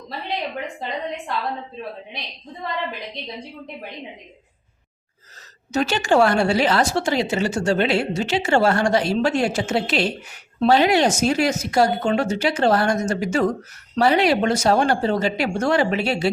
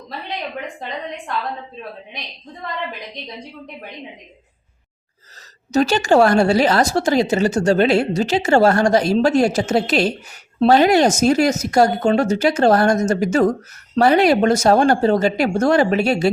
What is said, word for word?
ಮಹಿಳೆಯೊಬ್ಬಳು ಸ್ಥಳದಲ್ಲೇ ಸಾವನ್ನಪ್ಪಿರುವ ಘಟನೆ ಬುಧವಾರ ಬೆಳಗ್ಗೆ ಗಂಜಿಗುಂಟೆ ಬಳಿ ನಡೆದಿದೆ. ದ್ವಿಚಕ್ರ ವಾಹನದಲ್ಲಿ ಆಸ್ಪತ್ರೆಗೆ ತೆರಳುತ್ತಿದ್ದ ವೇಳೆ ದ್ವಿಚಕ್ರ ವಾಹನದ ಹಿಂಬದಿಯ ಚಕ್ರಕ್ಕೆ ಮಹಿಳೆಯ ಸೀರೆ ಸಿಕ್ಕಾಕಿಕೊಂಡು ದ್ವಿಚಕ್ರ ವಾಹನದಿಂದ ಬಿದ್ದು ಮಹಿಳೆಯೊಬ್ಬಳು ಸಾವನ್ನಪ್ಪಿರುವ ಘಟನೆ ಬುಧವಾರ ಬೆಳಗ್ಗೆ